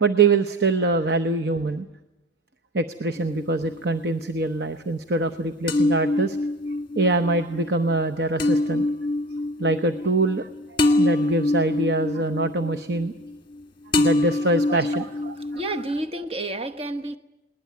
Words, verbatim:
but they will still uh, value human expression because it contains real life. Instead of replacing artists, A I might become uh, their assistant, like a tool that gives ideas, uh, not a machine that destroys passion. Yeah, do you think A I can be